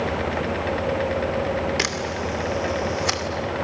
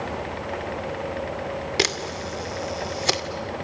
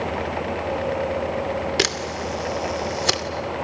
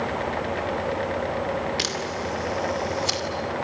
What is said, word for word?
(no speech)